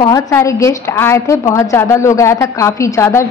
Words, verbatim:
बहुत सारे गेस्ट आए थे, बहुत ज़्यादा लोग आया था, काफ़ी ज़्यादा